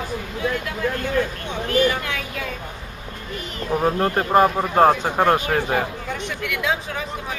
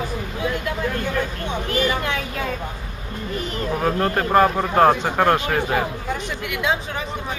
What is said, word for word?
Повернути прапор, так, да, це хороша ідея. Хорошо, передам Журавському.